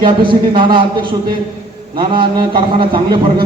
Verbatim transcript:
Capacity नाना अध्यक्ष होते. नाना कारखाना चांगल्या प्रकारे